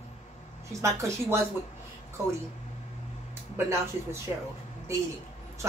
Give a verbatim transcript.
She's not, because she was with Cody, but now she's with Cheryl, dating. So